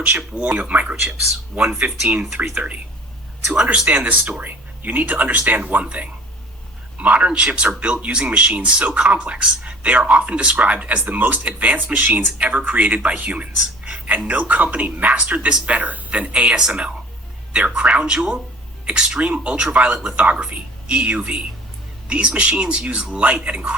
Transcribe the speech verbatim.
Chip war of microchips, one fifteen three thirty. To understand this story, you need to understand one thing. Modern chips are built using machines so complex, they are often described as the most advanced machines ever created by humans. And no company mastered this better than A S M L. Their crown jewel? Extreme ultraviolet lithography, E U V. These machines use light at incredible